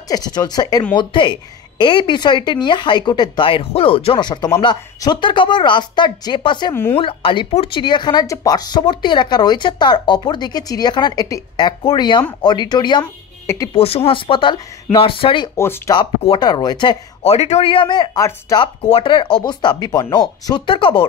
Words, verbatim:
চেষ্টা চলছে। এর মধ্যে এই বিষয়টি নিয়ে হাইকোর্টে দায়ের হলো জনস্বার্থ মামলা। সত্যের খবর, রাস্তার যে পাশে মূল আলিপুর চিড়িয়াখানার যে পার্শ্ববর্তী এলাকা রয়েছে তার অপর দিকে চিড়িয়াখানার একটি অ্যাকোরিয়াম, অডিটোরিয়াম, একটি পশু হাসপাতাল, নার্সারি ও স্টাফ কোয়ার্টার রয়েছে। অডিটোরিয়ামের আর স্টাফ কোয়ার্টারের অবস্থা বিপন্ন। সত্যের খবর,